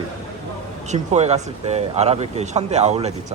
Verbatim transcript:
김포에 갔을 때 알아뵙게 현대 아울렛 있잖아.